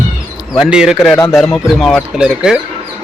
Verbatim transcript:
வண்டி இருக்கிற இடம் தருமபுரி மாவட்டத்தில் இருக்குது.